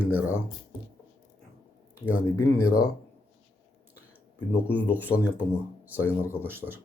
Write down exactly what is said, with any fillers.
bin lira. Yani bin lira bin dokuz yüz doksan yapımı sayın arkadaşlar.